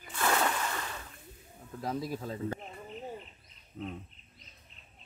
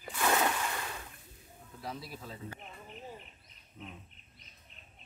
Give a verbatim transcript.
ডান দিকে ফেলাই দিন।